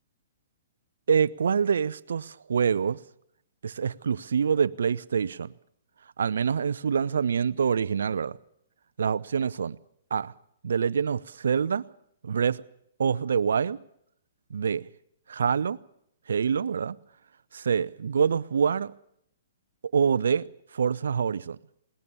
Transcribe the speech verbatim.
Eh, ¿cuál de estos juegos es exclusivo de PlayStation? Al menos en su lanzamiento original, ¿verdad? Las opciones son A. The Legend of Zelda, Breath of the Wild. B. Halo, Halo, ¿verdad? C. God of War o D. Forza Horizon.